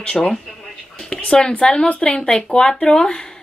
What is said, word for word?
So en Salmos treinta y cuatro